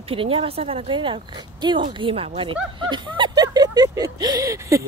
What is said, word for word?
ผิดอย่างเงี้ยภาษาต่างกันเลยนะกี่ก็กี่มาวันนี้